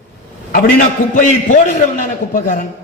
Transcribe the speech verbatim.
அப்படின்னா குப்பையை போடுகிறவன் தானே குப்பைக்காரன்.